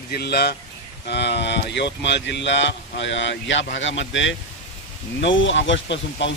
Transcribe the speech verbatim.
जिल्हा यवतमाळ जिल्हा या भागामध्ये नऊ ऑगस्ट पासून पाऊस